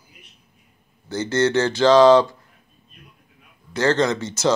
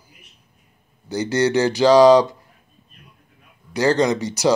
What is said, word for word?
They did their job. They're going to be tough.